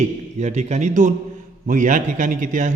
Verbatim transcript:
एक, या ठिकाणी दोन. मग या ठिकाणी किती आहे?